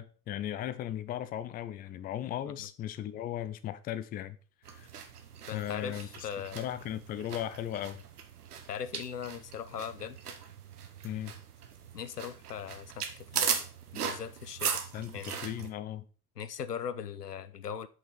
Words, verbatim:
يعني عارف انا مش بعرف اعوم قوي، يعني بعوم اه بس مش اللي هو مش محترف يعني. انت آه عارف بس آه، بصراحة كانت تجربة حلوة قوي. انت عارف ايه اللي انا نفسي اروحها بقى بجد؟ امم نفسي اروح آه، سانت كاترين، بالذات في الشتاء. سانت يعني كاترين اه. نفسي اجرب ال- الجو